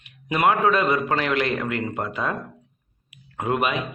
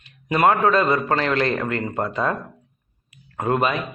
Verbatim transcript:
இந்த மாட்டோட விற்பனை விலை அப்படின்னு பார்த்தா ரூபாய்